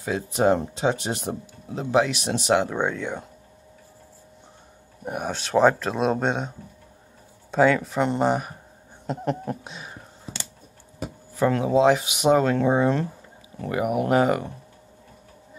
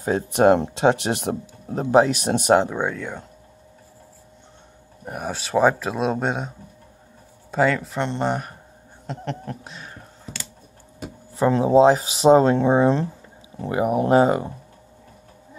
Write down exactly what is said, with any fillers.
if it um, touches the, the base inside the radio. Now, I've swiped a little bit of paint from my from the wife sewing room. We all know